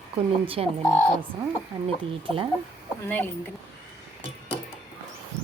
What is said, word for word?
కొన్ని ఉంచాను మీకోసం అన్ని తీట్లా ఉన్నాయి ఇంకా